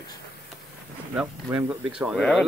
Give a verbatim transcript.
No, we haven't got the big size. Well,